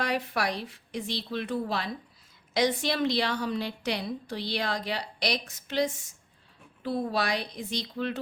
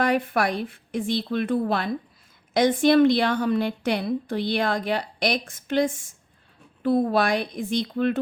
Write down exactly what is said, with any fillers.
By five is equal to one. LCM लिया हमने ten, तो ये आ गया x plus two Y is equal to